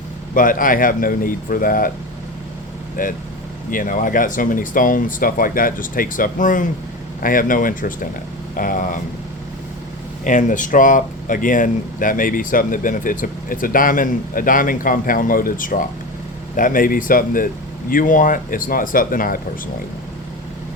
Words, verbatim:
but I have no need for that. That, you know, I got so many stones, stuff like that just takes up room. I have no interest in it. Um, and the strop, again, that may be something that benefits. It's a, it's a diamond, a diamond compound loaded strop. That may be something that you want. It's not something I personally want.